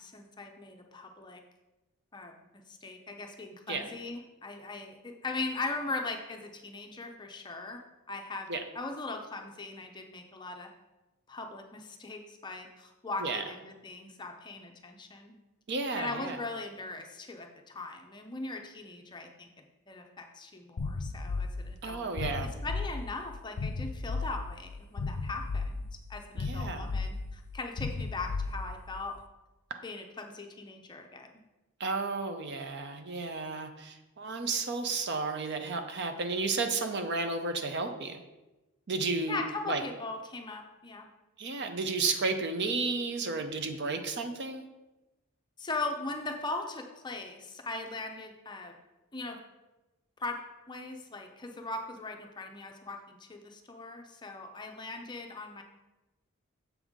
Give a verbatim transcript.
since I've made a public uh, mistake, I guess being clumsy. Yeah. I, I I mean, I remember like as a teenager for sure. I have yeah. I was a little clumsy and I did make a lot of public mistakes by walking yeah. into things, not paying attention. And I Yeah, was yeah. really embarrassed too at the time. And when you're a teenager, I think it, it affects you more so as an adult. Oh But it's yeah. funny enough, like I did feel that way when that happened as an adult Yeah. woman. Kind of took me back to how I felt being a clumsy teenager again. Oh yeah, yeah. Well, I'm so sorry that ha- happened. And you said someone ran over to help you. Did Yeah, a you couple like people came up. Yeah. yeah, did you scrape your knees or did you break something? So when the fall took place, I landed, uh, you know, front ways, like, because the rock was right in front of me. I was walking to the store. So I landed on my